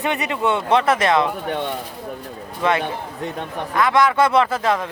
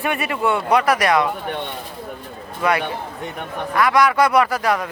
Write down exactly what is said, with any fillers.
যেটুকু বর্তা দেওয়া ভাই আবার কয় বর্তা দেওয়া যাবে